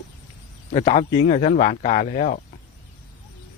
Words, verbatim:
แต่ตามจริงอะฉันหวานกาแล้ว